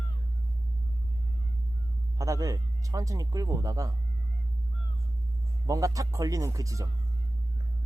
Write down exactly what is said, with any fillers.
바닥을 천천히 끌고 오다가 뭔가 탁 걸리는 그 지점,